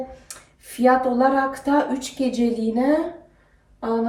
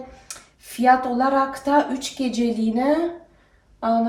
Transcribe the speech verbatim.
Fiyat olarak da üç geceliğine